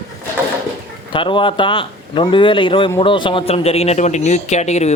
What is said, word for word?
తర్వాత రెండు వేల ఇరవై మూడవ సంవత్సరం జరిగినటువంటి న్యూ కేటగిరీ